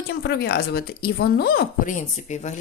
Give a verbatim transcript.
потім пров'язувати. І воно, в принципі, виглядає